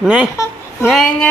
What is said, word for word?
Nghe, nghe, nghe.